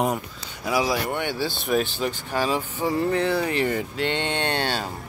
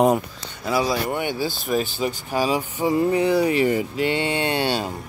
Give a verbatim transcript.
And I was like, wait, this face looks kind of familiar. Damn.